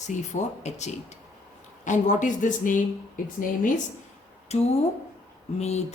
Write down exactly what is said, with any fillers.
C four H eight. And what is this name? Its name is two methyl